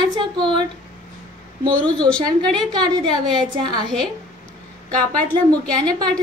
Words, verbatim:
पोट मोरू जोशांकडे कार्य द्यावयाचा आहे. कापातल्या मुक्याने पाठ